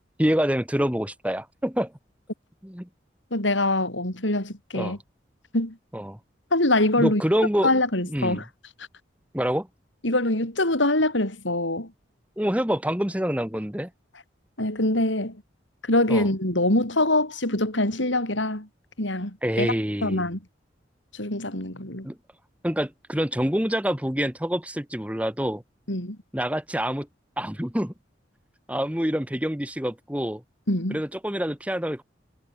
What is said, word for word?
기회가 되면 들어보고 싶다, 야. 그 내가 원 풀려줄게. 어, 어. 사실 나 이걸로 너 그런 유튜브도 거, 하려 그랬어. 음, 뭐라고? 이걸로 유튜브도 하려 그랬어. 어, 해봐. 방금 생각난 건데. 아니, 근데 어, 그러기엔 너무 턱없이 부족한 실력이라 그냥 에이. 대학에서만 주름 잡는 걸로. 그러니까 그런 전공자가 보기엔 턱없을지 몰라도, 응, 나같이 아무, 아무, 아무 이런 배경 지식 없고, 응. 그래도 조금이라도 피아노를